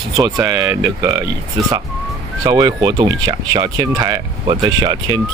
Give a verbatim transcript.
坐在那个椅子上，稍微活动一下。小天台，我的小天体。